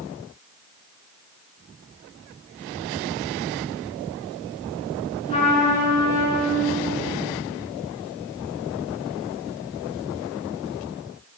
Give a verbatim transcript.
(no speech)